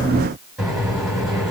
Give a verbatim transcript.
(no speech)